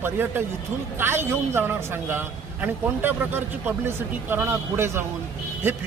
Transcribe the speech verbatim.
पर्यटक इथून काय घेऊन जाणार सांगा आणि कोणत्या प्रकारची पब्लिसिटी करणार पुढे जाऊन हे